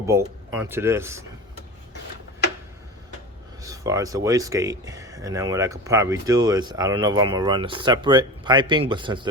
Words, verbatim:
bolt onto this as far as the wastegate. And then what I could probably do is, I don't know if I'm gonna run a separate piping, but since the